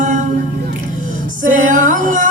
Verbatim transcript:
Say